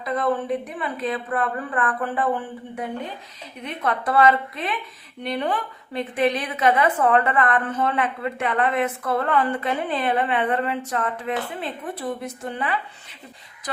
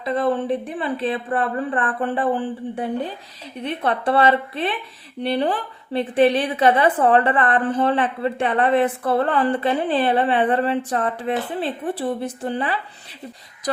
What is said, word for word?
కరెక్ట్గా ఉండిద్ది, మనకి ఏ ప్రాబ్లం రాకుండా ఉంటుందండి. ఇది కొత్త వారికి నేను మీకు తెలియదు కదా shoulder arm whole neck width ఎలా వేసుకోవాలో, అందుకని నేను ఇలా మెజర్మెంట్ చార్ట్ వేసి మీకు చూపిస్తున్నా.